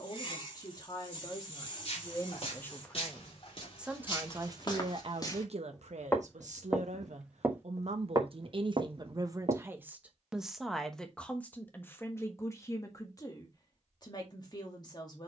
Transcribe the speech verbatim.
All of us too tired those nights for any special praying. Sometimes I fear our regular prayers were slurred over or mumbled in anything but reverent haste. Aside that constant and friendly good humour could do to make them feel themselves welcome.